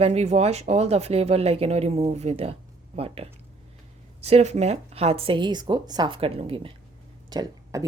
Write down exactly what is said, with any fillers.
when we wash all the flavor like you know remove with the water. सिर्फ मैं हाथ से ही इसको साफ़ कर लूँगी मैं. चलो अभी